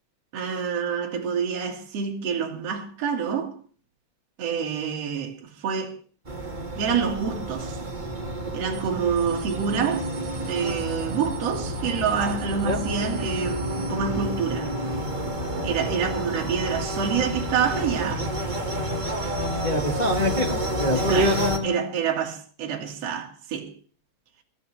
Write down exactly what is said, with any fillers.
Ah, te podría decir que los más caros eh, fue, eran los bustos. Eran como figuras de bustos que lo ha- los ¿Ya? hacían eh, como escultura. Era, era como una piedra sólida que estaba tallada. Era pesado, me imagino. Era Claro, sólida. era, era, pas- era pesada, sí.